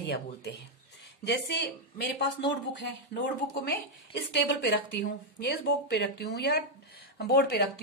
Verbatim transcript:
Idea बोलते हैं। जैसे मेरे पास नोटबुक है, नोटबुक को मैं इस टेबल पे रखती हूँ, ये इस बुक पे रखती हूँ या बोर्ड पे रखती हूँ।